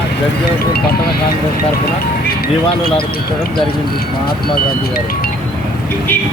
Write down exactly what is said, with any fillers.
జగదేవ్పూర్ పట్టణ కాంగ్రెస్ తరఫున దీవాళులు అర్పించడం జరిగింది మహాత్మా గాంధీ గారు.